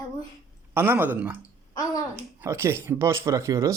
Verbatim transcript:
Bu. Anlamadın mı? Anlamadım. Okey. Boş bırakıyoruz.